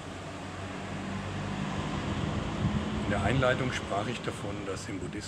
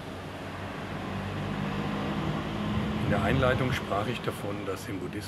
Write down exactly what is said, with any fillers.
In der Einleitung sprach ich davon, dass im Buddhismus